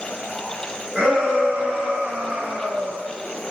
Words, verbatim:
(no speech)